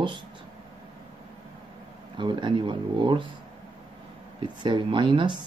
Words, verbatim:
كوست او الانيوال وورث بتساوي ماينس